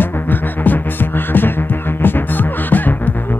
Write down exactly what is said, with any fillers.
(no speech)